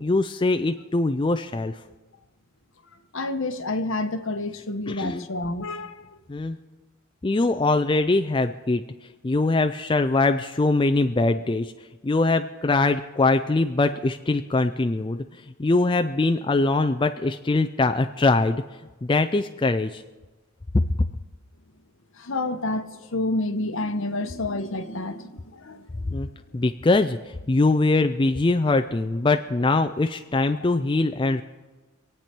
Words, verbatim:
You say it to yourself. I wish I had the courage to be that strong. Hmm? You already have it. You have survived so many bad days. You have cried quietly but still continued. You have been alone but still ta- tried. That is courage. Oh, that's true. Maybe I never saw it like that. Mm, Because you were busy hurting, but now it's time to heal and